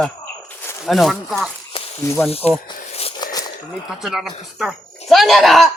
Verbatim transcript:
Ano? Iwan ka. Iwan ko. Lumipat sila ng pista. Saan yan ha?